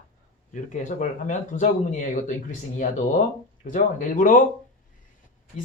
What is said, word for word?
이렇게 해석을 하면 분사 구문이에요. 이것도 increasing 이하도. 그죠? 그러니까 일부러